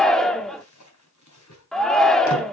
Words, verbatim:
(no speech)